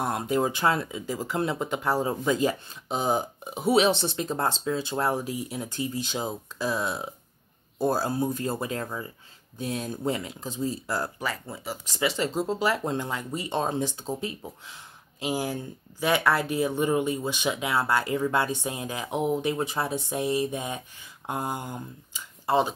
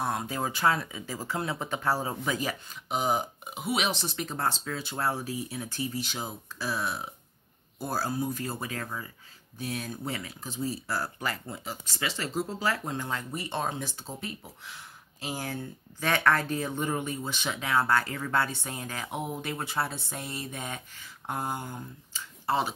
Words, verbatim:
Um, they were trying, they were coming up with the pilot, of, but yeah, uh, who else to speak about spirituality in a T V show, uh, or a movie or whatever than women? Because we, uh, black women, especially a group of black women, like, we are mystical people. And that idea literally was shut down by everybody saying that, oh, they would try to say that, um, all the